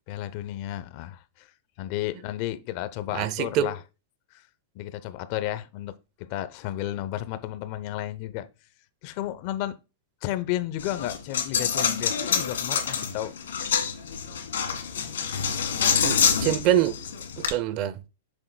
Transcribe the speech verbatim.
Piala Dunia, ah, nanti nanti kita coba Asik tuh. atur lah. Nanti kita coba atur ya untuk kita sambil nobar sama teman-teman yang lain juga. Terus kamu nonton Champion juga nggak? Champ Liga Champion itu juga kemarin asik tahu. Champion bentar.